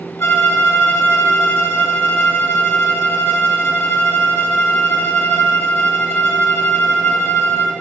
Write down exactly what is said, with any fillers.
(no speech)